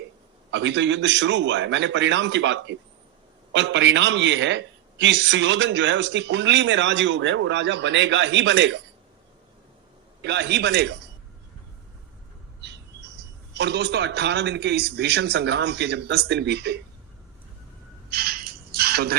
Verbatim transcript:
अभी तो युद्ध शुरू हुआ है, मैंने परिणाम की बात की थी, और परिणाम यह है कि सुयोधन जो है उसकी कुंडली में राजयोग है, वो राजा बनेगा ही बनेगा ही बनेगा। और दोस्तों अठारह दिन के इस भीषण संग्राम के जब दस दिन बीते तो